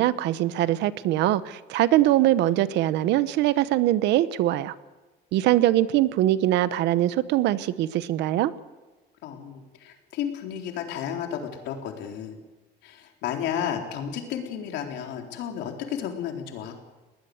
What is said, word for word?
관심사를 살피며 작은 도움을 먼저 제안하면 신뢰가 쌓는 데 좋아요. 이상적인 팀 분위기나 바라는 소통 방식이 있으신가요? 그럼 팀 분위기가 다양하다고 들었거든. 만약 경직된 팀이라면 처음에 어떻게 적응하면 좋아?